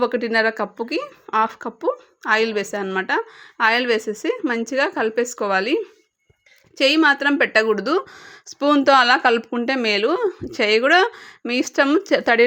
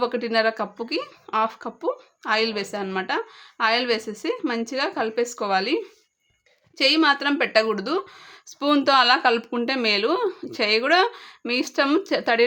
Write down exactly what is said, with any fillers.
ఒకటిన్నర కప్పుకి half cup oil వేసాను అనమాట. ఆయిల్ వేసేసి మంచిగా కలిపేసుకోవాలి. చెయ్యి మాత్రం పెట్టకూడదు, స్పూన్తో అలా కలుపుకుంటే మేలు. చెయ్యి కూడా మీ ఇష్టం, తడి